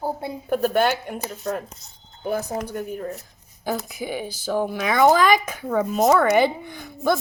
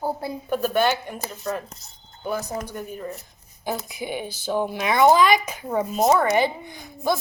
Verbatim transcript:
Open. Put the back into the front. The last one's gonna be rare. Okay, so Marowak, Remoraid, but